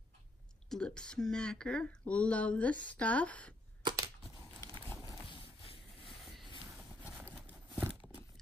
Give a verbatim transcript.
Lip smacker. Love this stuff.